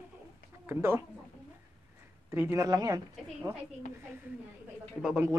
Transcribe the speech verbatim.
Ganda oh. three D na lang yan. Kasi yung oh. sizing, sizing niya, iba-iba. Iba-ibang kulay.